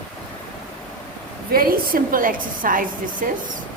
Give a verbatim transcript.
Very simple exercise this is.